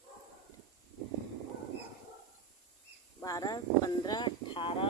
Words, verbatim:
बारह पंद्रह अठारह